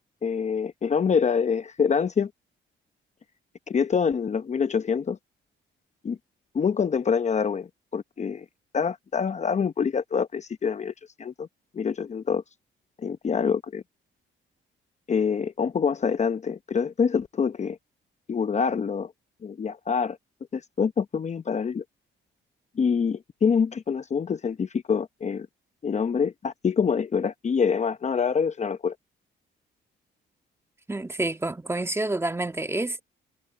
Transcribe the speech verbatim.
Eh, el nombre era de Gerancio, escribió todo en los mil ochocientos y muy contemporáneo a Darwin, porque Da- Da- Darwin publica todo a principios de mil ochocientos, mil ochocientos veinte y algo creo, eh, o un poco más adelante, pero después eso tuvo que divulgarlo, eh, viajar, entonces todo esto fue medio en paralelo. Y tiene mucho conocimiento científico el, el hombre, así como de geografía y demás, no, la verdad que es una locura. Sí, co- coincido totalmente. Es